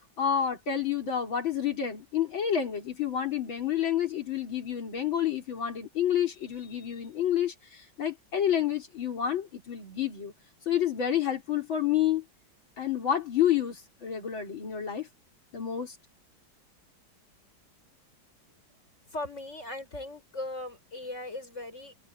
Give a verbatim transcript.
uh, tell you the what is written in any language. If you want in Bengali language, it will give you in Bengali. If you want in English, it will give you in English. Like any language you want, it will give you. So it is very helpful for me. And what you use regularly in your life the most? For me, I think um, A I is very